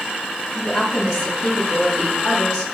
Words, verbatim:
The optimistic capability of others